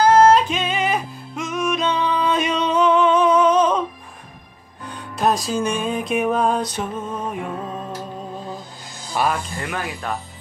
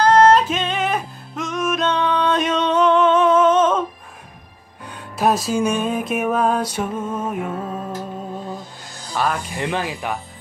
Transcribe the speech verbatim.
울어요. 다시 내게 와줘요. 아 개망했다.